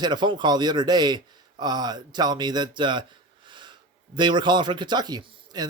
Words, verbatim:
had a phone call the other day uh, telling me that uh, they were calling from Kentucky. And